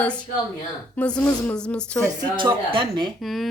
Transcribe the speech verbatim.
Başka olmuyor. Mız mız mız mız çok. Sesi çok değil mi? Hmm.